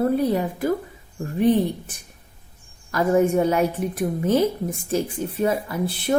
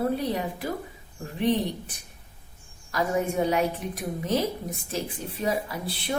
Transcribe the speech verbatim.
Only you have to read. Otherwise, you are likely to make mistakes. If you are unsure